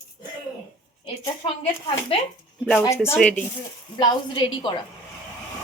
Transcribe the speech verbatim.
এটার সঙ্গে থাকবে blouse piece ready, blouse ready করা।